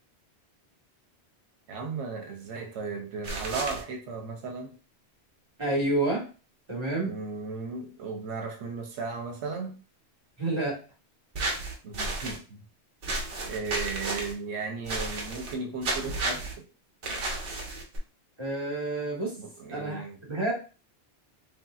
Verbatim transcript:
يا عم ازاي طيب بنعلقه على الحيطة مثلا؟ ايوه. تمام. مم، وبنعرف منه الساعة مثلا؟ لا. إيه، يعني ممكن يكون صورة حد. أه بص انا يعني هحسبها